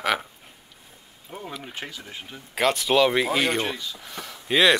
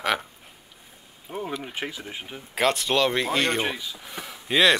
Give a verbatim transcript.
Oh, limited cheese edition too. Gots to love eat eel. Yes.